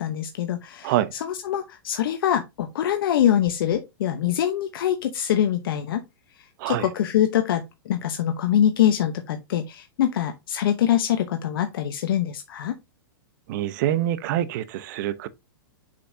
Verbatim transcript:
ったんですけど、はい。そもそもそれが起こらないようにする、要は未然に解決するみたいな、結はい。構工夫とか、なんかそのコミュニケーションとかって、なんかされてらっしゃることもあったりするんですか？未然に解決するく